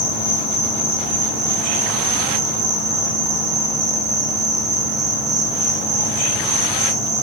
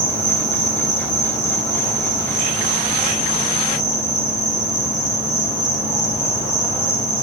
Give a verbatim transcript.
(no speech)